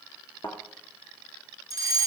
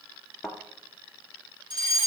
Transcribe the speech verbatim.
(no speech)